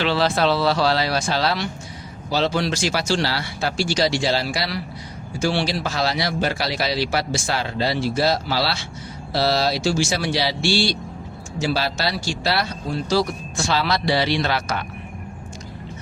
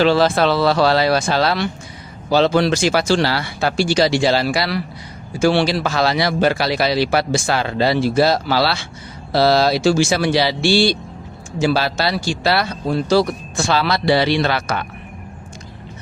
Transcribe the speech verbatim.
Rasulullah Shallallahu Alaihi Wasallam walaupun bersifat sunnah, tapi jika dijalankan itu mungkin pahalanya berkali-kali lipat besar, dan juga malah e, itu bisa menjadi jembatan kita untuk selamat dari neraka.